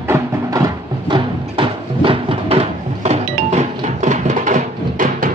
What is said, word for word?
(no speech)